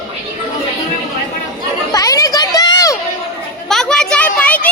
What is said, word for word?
పైన కొట్టు భగవాన్ సాయి పైకి